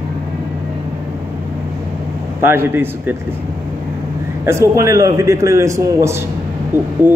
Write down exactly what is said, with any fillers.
Pas jeter sous tête. Est-ce qu'on connaît leur vie d'éclairer son ou